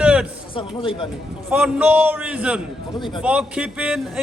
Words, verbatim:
for no reason, for keeping